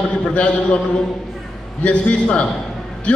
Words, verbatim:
प्रत्यायोजन गर्नुभयो। यसबीचमा